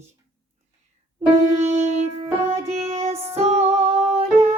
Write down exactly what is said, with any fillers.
Ми, фа, ді, соль.